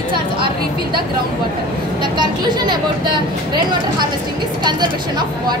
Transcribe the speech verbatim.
or refill the groundwater. The conclusion about the rainwater harvesting is conservation of water.